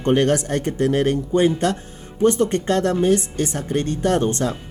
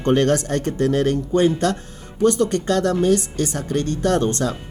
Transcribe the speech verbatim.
colegas, hay que tener en cuenta, puesto que cada mes es acreditado, o sea,